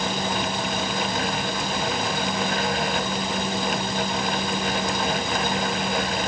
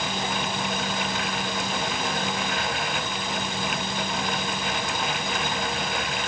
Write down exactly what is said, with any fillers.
(no speech)